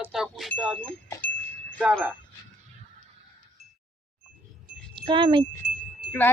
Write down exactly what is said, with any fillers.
टाकून आणून चारा काय माहित